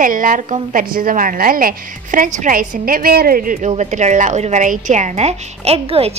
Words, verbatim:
എല്ലാവർക്കും പരിചിതമാണല്ലോ അല്ലേ. ഫ്രഞ്ച് ഫ്രൈസിൻ്റെ വേറൊരു രൂപത്തിലുള്ള ഒരു വെറൈറ്റിയാണ് എഗ്ഗ് വെച്ച്